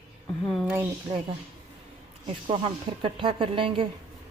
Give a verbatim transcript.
नहीं निकलेगा। इसको हम फिर इकट्ठा कर लेंगे।